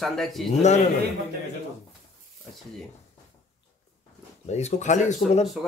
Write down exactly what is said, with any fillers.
शानदार चीज ना ना अच्छा जी, इसको खाली इसको मतलब